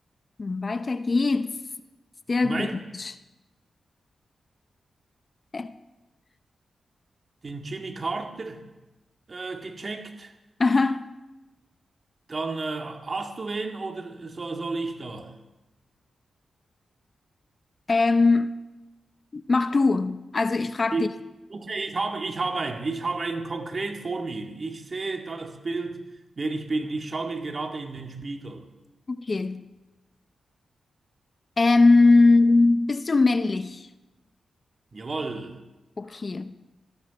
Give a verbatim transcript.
Weiter geht's. Sehr Nein, gut. den Jimmy Carter äh, gecheckt. Aha. Dann äh, hast du wen oder soll, soll ich da? Ähm, mach du. Also ich frage dich. Ich, okay, ich habe, ich habe einen. Ich habe einen konkret vor mir. Ich sehe das Bild, wer ich bin. Ich schaue mir gerade in den Spiegel. Okay. Ähm, bist du männlich? Jawohl. Okay.